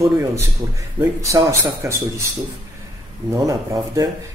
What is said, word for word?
Imponujący chór. No i cała stawka solistów, no naprawdę